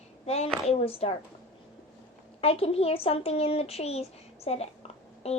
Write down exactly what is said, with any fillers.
Then it was dark. I can hear something in the trees, said